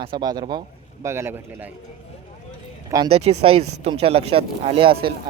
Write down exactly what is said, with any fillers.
असा बाजारभाव बघायला भेटलेला आहे. कांद्याची साईज तुमच्या लक्षात आली असेल